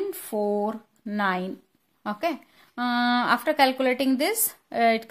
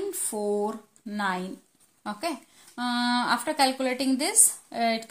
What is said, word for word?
four nine. Okay. Uh, after calculating this, uh, it